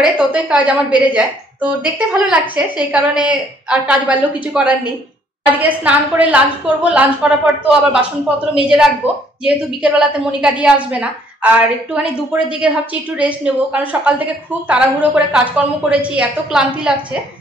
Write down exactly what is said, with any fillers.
ততই কাজ আমার বেড়ে যায়। তো দেখতে ভালো লাগছে, সেই কারণে আর কাজ বাড়লেও কিছু করার নেই। আজকে স্নান করে লাঞ্চ করব, লাঞ্চ করার পর তো আবার বাসনপত্র মেজে রাখবো, যেহেতু বিকেলবেলাতে মনিকা দিয়ে আসবে না। আর একটুখানি দুপুরের দিকে ভাবছি একটু রেস্ট নেবো, কারণ সকাল থেকে খুব তাড়াহুড়ো করে কাজকর্ম করেছি, এত ক্লান্তি লাগছে।